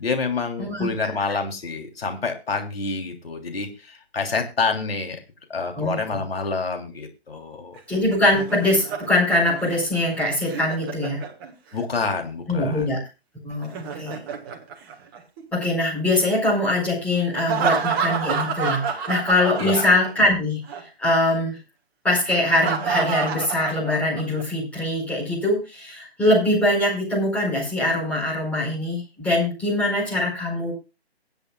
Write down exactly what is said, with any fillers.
Dia memang Memang kuliner malam sih, sampai pagi gitu. Jadi kayak setan nih, eee, keluarnya Oke. malam-malam gitu. Jadi bukan pedes bukan karena pedesnya yang kayak setan gitu ya? Bukan Oh bukan. beda, oke. Oke, nah biasanya kamu ajakin, eee, buat makan kayak gitu ya. Nah kalau Iya. misalkan nih, mmm, pas kayak hari hari-hari besar lebaran Idul Fitri kayak gitu, lebih banyak ditemukan nggak sih aroma-aroma ini? Dan gimana cara kamu